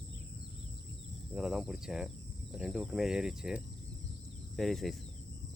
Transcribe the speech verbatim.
இதில் தான் பிடிச்சேன். ரெண்டு பக்கமே ஏறிச்சு. பெரிய சைஸ்.